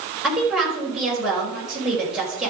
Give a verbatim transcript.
I think France would be as well, not to leave it just yet.